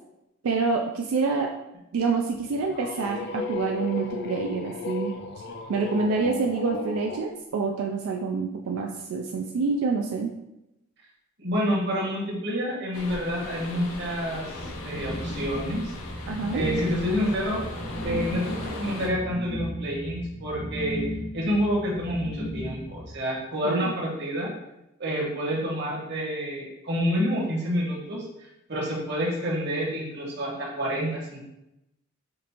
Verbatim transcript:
Pero quisiera, digamos, si quisiera empezar a jugar un multiplayer así, ¿me recomendarías el League of Legends o tal vez algo un poco más eh, sencillo? No sé. Bueno, para multiplayer en verdad hay muchas eh, opciones. Ajá. Eh, si te soy sincero, eh, no te recomendaría tanto League of Legends porque es un juego que toma mucho tiempo. O sea, jugar una Ok. partida eh, puede tomarte como mínimo quince minutos, pero se puede extender incluso hasta cuarenta,